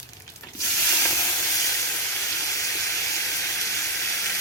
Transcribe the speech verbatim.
(no speech)